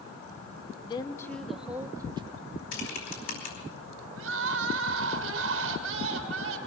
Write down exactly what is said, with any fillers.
into the whole country.